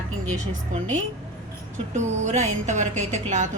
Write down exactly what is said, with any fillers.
marking చేసేసుకోండి చుట్టూరా ఎంతవరకు అయితే క్లాత్